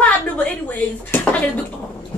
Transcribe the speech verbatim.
But anyways, I gotta do